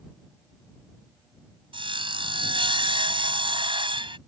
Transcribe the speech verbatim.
(no speech)